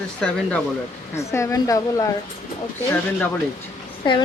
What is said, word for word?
seven double eight seven double R okay seven double eight